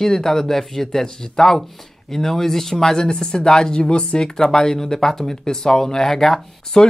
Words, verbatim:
da entrada do F G T S Digital e não existe mais a necessidade de você que trabalha no departamento pessoal no R H solicitar